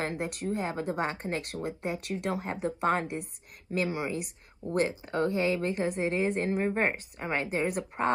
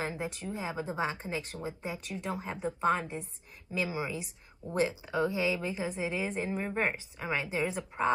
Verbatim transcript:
that you have a divine connection with, that you don't have the fondest memories with, okay? Because it is in reverse, all right? There is a problem.